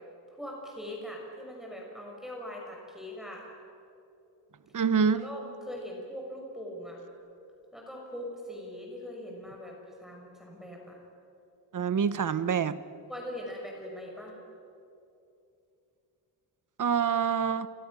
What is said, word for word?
พวกเค้กอะที่มันจะแบบเอาแก้ววายตัดเค้กอะอือฮึแล้วก็เคยเห็นพวกลูกโป่งอะแล้วก็พลุสีที่เคยเห็นมาแบบสามสามแบบอะอ่ามีสามแบบพลอยเคยเห็นอะไรแบบอื่นมาอีกปะเออ